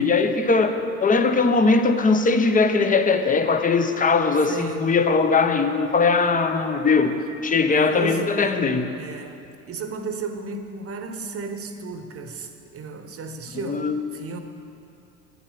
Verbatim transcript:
E aí fica... Eu lembro que no momento eu cansei de ver aquele repeteco, aqueles casos assim, que não ia para lugar nenhum. Eu falei, ah, não, deu. Cheguei, eu também nunca terminei. Isso aconteceu comigo com várias séries turcas. Eu, você já assistiu? Uhum. Filme?